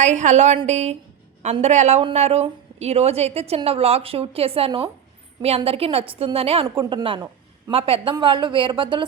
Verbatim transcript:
Hi hello అండి, అందరూ ఎలా ఉన్నారు? ఈరోజైతే చిన్న వ్లాగ్ షూట్ చేశాను. మీ అందరికీ నచ్చుతుందని అనుకుంటున్నాను. మా పెద్దమ్మ వాళ్ళు వీరభద్రుల